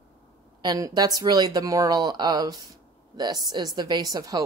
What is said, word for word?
And that's really the moral of this, is the Vase of Hope.